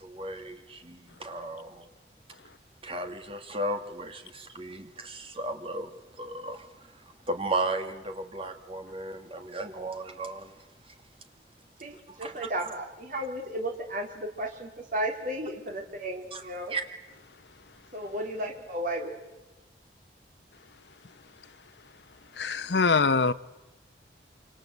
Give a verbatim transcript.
the way she um, carries herself, the way she speaks. I love the, the mind of a black woman. I mean, I can go on and on. See, just like that. See how he was able to answer the question precisely instead of saying, you know, so what do you like about white women? Huh.